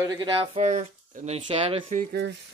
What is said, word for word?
To get out first, and then shadow seekers.